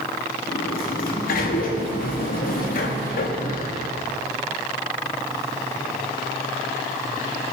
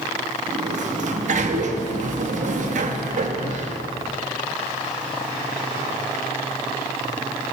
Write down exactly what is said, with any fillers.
(no speech)